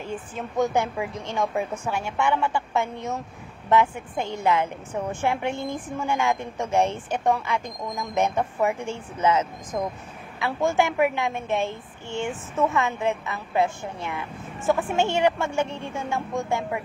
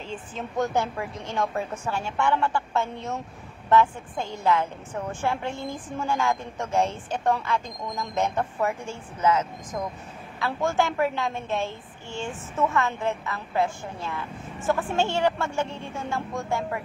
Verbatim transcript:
is yung full tempered yung inoffer ko sa kanya para matakpan yung basag sa ilalim. So, syempre, linisin muna natin to guys. Ito ang ating unang benta for today's vlog. So, ang full tempered namin guys is two hundred ang presyo niya. So, kasi mahirap maglagay dito ng full tempered